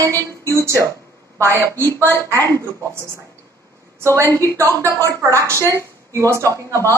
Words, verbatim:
and in future by a people and group of society. So when he talked about production, he was talking about